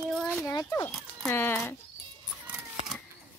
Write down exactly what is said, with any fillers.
হ্যাঁ